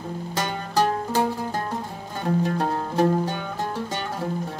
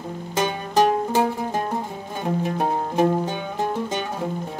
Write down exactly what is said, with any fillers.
(no speech)